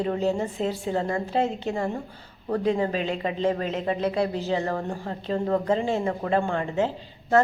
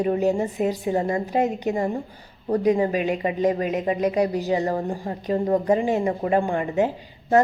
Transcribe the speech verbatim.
ಈರುಳ್ಳಿಯನ್ನು ಸೇರಿಸಿಲ್ಲ. ನಂತರ ಇದಕ್ಕೆ ನಾನು ಉದ್ದಿನಬೇಳೆ, ಕಡಲೆಬೇಳೆ, ಕಡಲೆಕಾಯಿ ಬೀಜ ಎಲ್ಲವನ್ನು ಹಾಕಿ ಒಂದು ಒಗ್ಗರಣೆಯನ್ನು ಕೂಡ ಮಾಡಿದೆ.